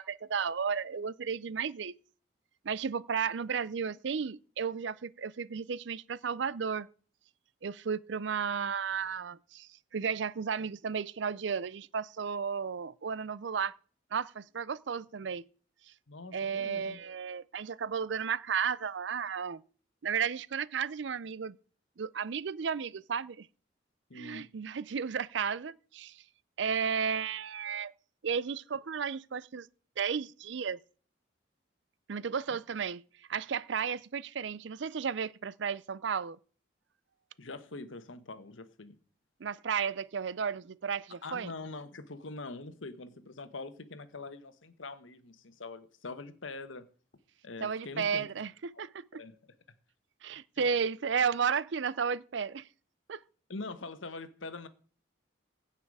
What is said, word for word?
café toda hora, eu gostaria de mais vezes. Mas, tipo, pra, no Brasil, assim, eu já fui, eu fui recentemente para Salvador. Eu fui para uma... Fui viajar com os amigos também de final de ano. A gente passou o ano novo lá. Nossa, foi super gostoso também. Nossa, é... A gente acabou alugando uma casa lá. Na verdade, a gente ficou na casa de um amigo, do... amigo de amigo, sabe? Hum. Invadimos a casa. É... E aí a gente ficou por lá, a gente ficou acho que uns dez dias. Muito gostoso também. Acho que a praia é super diferente. Não sei se você já veio aqui para as praias de São Paulo. Já fui para São Paulo, já fui. Nas praias aqui ao redor, nos litorais, você já ah, foi? Ah, não, não. Tipo, não, não fui. Quando fui para São Paulo, fiquei naquela região central mesmo, assim, Selva, selva de Pedra. É, selva de Pedra. É. Sei, sei, eu moro aqui na Selva de Pedra. Não, fala Selva de Pedra, não.